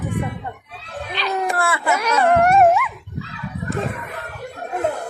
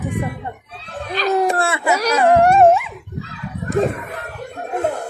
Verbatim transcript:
Kiss.